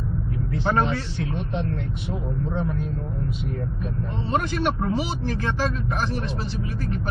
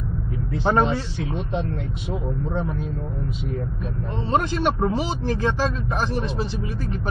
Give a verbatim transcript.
Imbis na silutan nga igsuon, mura man hinuon siya kana. Oh, mura siya na promote nga gihatag taas nga responsibility